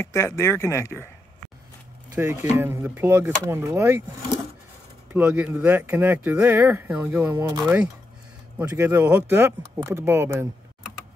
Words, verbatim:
that there connector. Take in the plug that's on the light, plug it into that connector there, and it'll go in one way. Once you get that all hooked up, we'll put the bulb in.